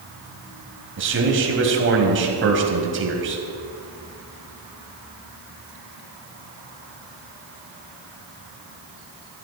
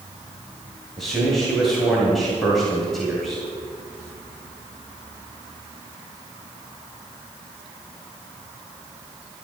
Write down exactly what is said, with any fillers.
As soon as she was sworn in, she burst into tears.